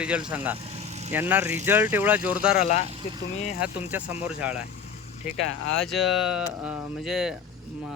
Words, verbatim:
Result सांगा. यांना result एवढा जोरदार आला की तुम्ही हा तुमच्या समोर झाड आहे. ठीक आहे. आज म्हणजे